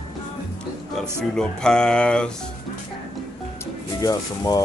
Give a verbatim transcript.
Got a few little pies. We got some uh